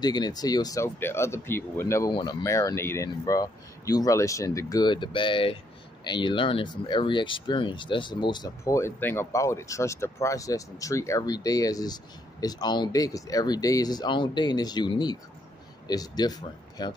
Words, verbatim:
digging into yourself that other people would never want to marinate in, bro. You relish in the good, the bad, and you're learning from every experience. That's the most important thing about it. Trust the process and treat every day as its, its own day, because every day is its own day and it's unique. It's different, pimp.